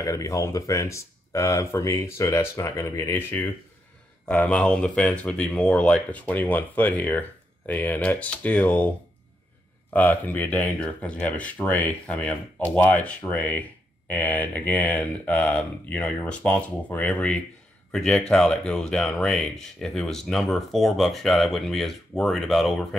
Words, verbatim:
going to be home defense uh, for me, so that's not going to be an issue. Uh, my home defense would be more like the twenty-one foot here, and that still uh, can be a danger because you have a stray, I mean a, a wide stray, and again, um, you know, you're responsible for every projectile that goes down range. If it was number four buckshot, I wouldn't be as worried about over